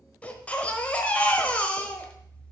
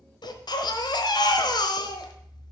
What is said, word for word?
(no speech)